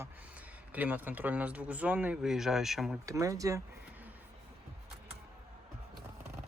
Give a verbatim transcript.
Клімат-контроль у нас двохзонний, виїжджаюча мультимедіа.